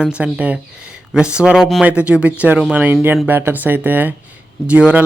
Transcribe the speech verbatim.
అంటే విశ్వరూపం అయితే చూపించారు మన ఇండియన్ బ్యాటర్స్ అయితే. డ్యూరల్